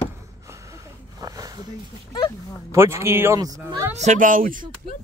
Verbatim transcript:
Počkej, on se bál už.